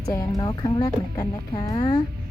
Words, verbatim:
แจงเนาะครั้งแรกเหมือนกันนะคะ